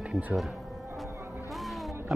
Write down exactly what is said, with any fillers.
Kim sir.